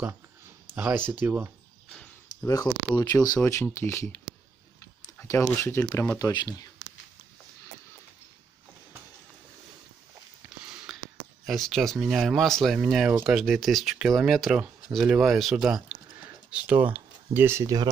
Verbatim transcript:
кнопка гасит его. Выхлоп получился очень тихий, хотя глушитель прямоточный. Я сейчас меняю масло, я меняю его каждые тысячу километров, заливаю сюда сто десять грамм.